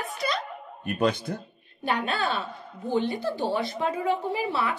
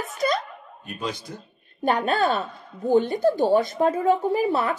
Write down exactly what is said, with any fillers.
কি পাঁচটা? না না, বললে তো দশ বারো রকমের মাছ